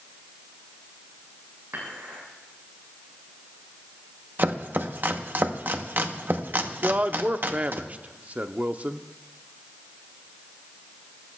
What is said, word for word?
"God, we're famished," said Wilson.